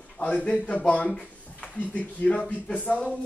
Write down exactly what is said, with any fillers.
Але ден та банк підтекіра підписала